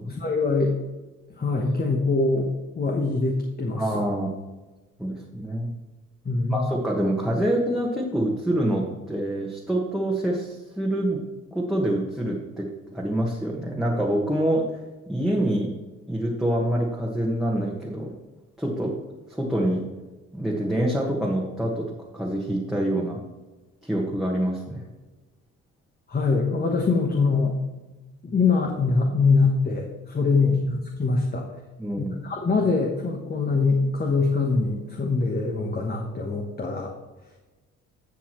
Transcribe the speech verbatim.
幸い、はい、健康は維持できてます。ああ、そうですね。うん、まあそっか、でも風邪が結構うつるのって人と接することでうつるってありますよね。なんか僕も家にいるとあんまり風邪にならないけど、ちょっと外に出て電車とか乗った後とか風邪ひいたような記憶がありますね。はい、私もその今に な, になってそれに気がつきました。うん、な, なぜそこんなに風邪をひかずに済んでいるのかなって思ったら、